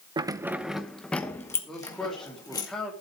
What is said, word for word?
Those questions were powerful.